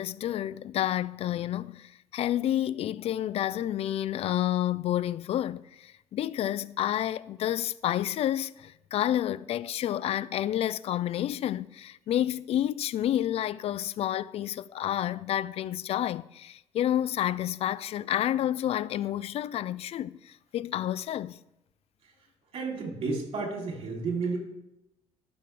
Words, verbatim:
Understood that uh, you know healthy eating doesn't mean uh, boring food because I the spices, color, texture, and endless combination makes each meal like a small piece of art that brings joy, you know, satisfaction, and also an emotional connection with ourselves. And the best part is a healthy meal